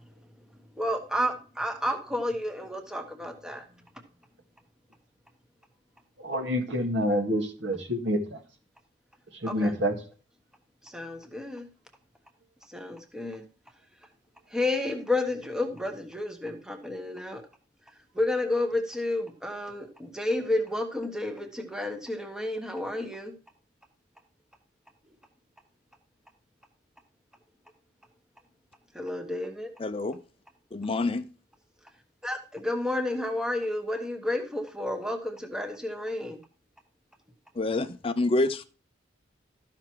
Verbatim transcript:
Well, I'll, I'll I'll call you and we'll talk about that. Or you can uh, just uh, shoot me a text. Shoot me a Okay. text. Sounds good. Sounds good. Hey, brother Drew. Oh, brother Drew's been popping in and out. We're gonna go over to um, David. Welcome, David, to Gratitude and Rain. How are you? Hello, David. Hello. Good morning. Good morning. How are you? What are you grateful for? Welcome to Gratitude and Rain. Well, I'm grateful.